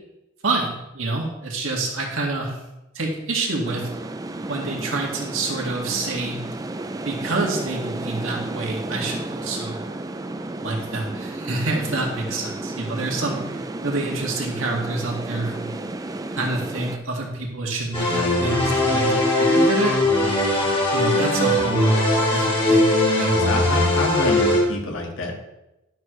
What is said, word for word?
fine. You know, it's just I kind of take issue with when they try to sort of say because they believe that way, I should also like them, if that makes sense. You know, there's some really interesting characters out there who kind of think other people should look at things the way that they look at it. You know, that's a whole different thing. Yeah, so I, I, I run into people like that.